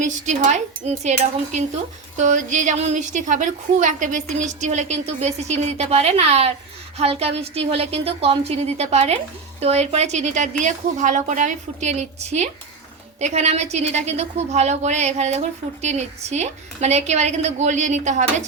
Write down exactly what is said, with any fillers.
মিষ্টি হয় সেরকম কিন্তু। তো যে যেমন মিষ্টি খাবেন, খুব একটা বেশি মিষ্টি হলে কিন্তু বেশি চিনি দিতে পারেন, আর হালকা মিষ্টি হলে কিন্তু কম চিনি দিতে পারেন। তো এরপরে চিনিটা দিয়ে খুব ভালো করে আমি ফুটিয়ে নিচ্ছি। এখানে আমি চিনিটা কিন্তু খুব ভালো করে এখানে দেখুন ফুটিয়ে নিচ্ছি, মানে একেবারে কিন্তু গলিয়ে নিতে হবে